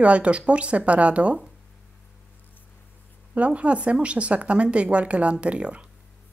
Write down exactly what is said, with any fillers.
altos por separado, la hoja hacemos exactamente igual que la anterior.